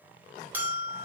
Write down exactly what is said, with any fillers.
(no speech)